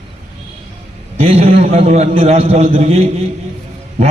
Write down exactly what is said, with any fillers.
దేశంలో ఉన్నటువంటి అన్ని రాష్ట్రాలు తిరిగి